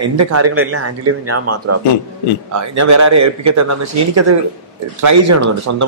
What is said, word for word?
എന്റെ കാര്യങ്ങളെല്ലാം ഹാൻഡിൽ ചെയ്യുന്നത് ഞാൻ മാത്രമാണ്. ഞാൻ വേറെ ആരെ ഏൽപ്പിക്കാത്ത എന്താണെന്ന് വെച്ചാൽ എനിക്കത് ട്രൈ ചെയ്യണമെന്നുണ്ട്. സ്വന്തം